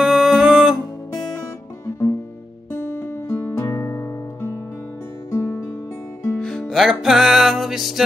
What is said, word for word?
like a pile of your stuff.